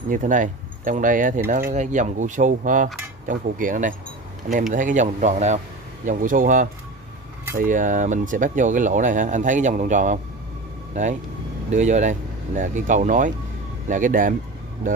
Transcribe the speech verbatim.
như thế này. Trong đây thì nó có cái dòng cao su ha, trong phụ kiện này anh em thấy cái dòng tròn nào dòng cao su ha, thì mình sẽ bắt vô cái lỗ này ha, anh thấy cái dòng tròn tròn không đấy, đưa vô đây là cái cầu nối, là cái đệm